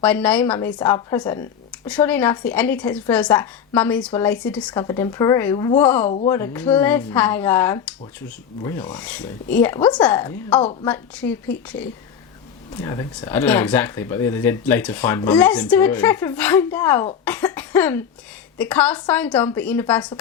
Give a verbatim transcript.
when no mummies are present. Surely enough, the ending text reveals that mummies were later discovered in Peru. Whoa, what a mm. cliffhanger. Which was real, actually. Yeah, was it? Yeah. Oh, Machu Picchu. Yeah, I think so. I don't yeah. know exactly, but yeah, they did later find mummies Let's in Peru. Let's do a trip and find out. The cast signed on, but Universal